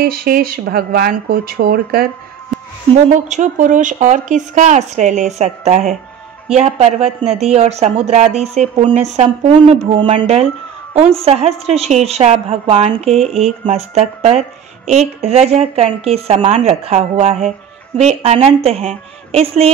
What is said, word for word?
शेष भगवान को छोड़कर मुमुक्षु पुरुष और किसका आश्रय ले सकता है। यह पर्वत, नदी और समुद्र आदि से पूर्ण संपूर्ण भूमंडल उन सहस्त्र शीर्षा भगवान के एक मस्तक पर एक रजः कण के समान रखा हुआ है। वे अनंत हैं, इसलिए